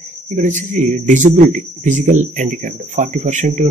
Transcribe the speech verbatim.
ఇక్కడ వచ్చేసి disability, physical handicapped forty percent